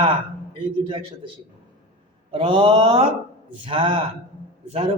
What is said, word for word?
এই দুটো একসাথে শিখো। র ঝা, ঝার